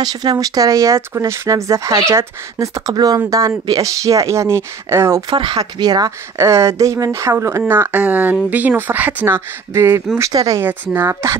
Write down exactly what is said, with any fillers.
شفنا مشتريات، كنا شفنا بزاف حاجات، نستقبلوا رمضان باشياء يعني آه وبفرحه كبيره. آه دائما نحاولوا ان آه نبينوا فرحتنا بمشترياتنا، بتحضير